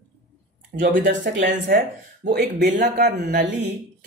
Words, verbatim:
जो अभिदर्शक लेंस है वो एक बेलनाकार नली